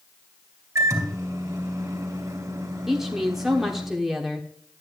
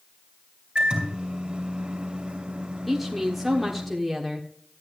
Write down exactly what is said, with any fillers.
Each means so much to the other.